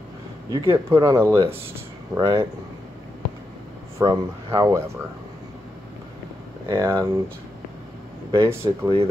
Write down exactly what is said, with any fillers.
You get put on a list, right, from however, and basically